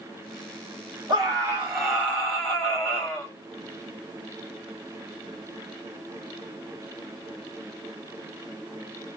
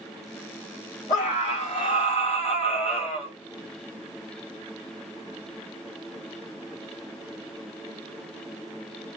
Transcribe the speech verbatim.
(no speech)